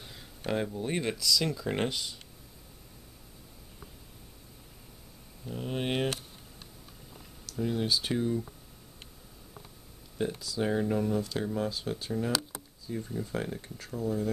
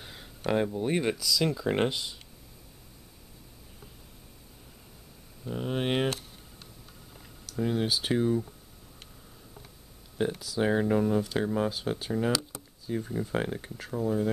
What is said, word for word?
I believe it's synchronous. Oh uh, yeah. I mean, there's two bits there. Don't know if they're MOSFETs or not. See if we can find a controller there.